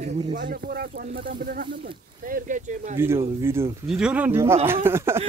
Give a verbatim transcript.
ቪዲዮ ቪዲዮ ቪዲዮ ነው እንዴ?